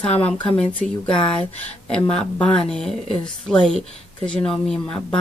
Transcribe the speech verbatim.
time I'm coming to you guys, and my bonnet is late because you know me and my bonnet